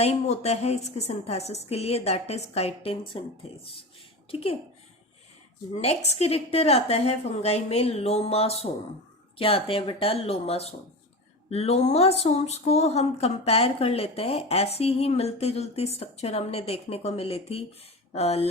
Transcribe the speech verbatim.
Time होता है इसके सिंथेसिस के लिए, दैट इज काइटिन सिंथेस। ठीक है, नेक्स्ट कैरेक्टर आता है फंगाई में लोमासोम। क्या आते हैं बेटा? लोमासोम। लोमासोम्स को हम कंपेयर कर लेते हैं, ऐसी ही मिलती जुलती स्ट्रक्चर हमने देखने को मिली थी